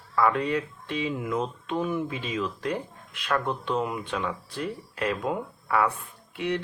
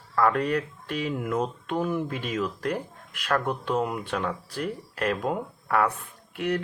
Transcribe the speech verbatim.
আরও একটি নতুন ভিডিওতে স্বাগতম জানাচ্ছি এবং আজকের